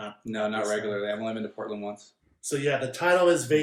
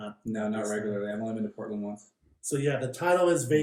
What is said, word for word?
No, not regularly. I've only been to Portland once. So yeah, the title is vacated.